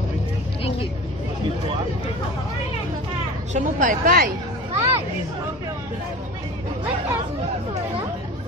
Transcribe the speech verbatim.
Thank you. 什么拜拜？拜。